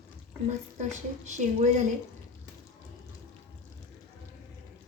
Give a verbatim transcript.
मस्त असे शेंगुळे झाले.